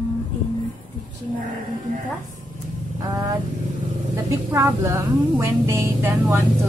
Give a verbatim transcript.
in teaching or reading in class? Uh, the big problem when they then want to